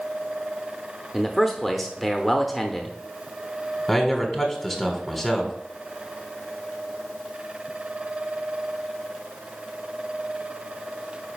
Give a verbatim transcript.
In the first place, they are well attended. I never touched the stuff myself.